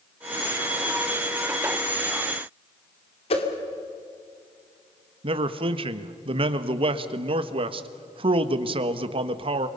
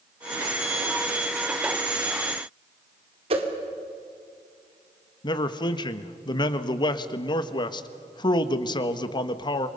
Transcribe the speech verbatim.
Never flinching, the men of the West and Northwest hurled themselves upon the power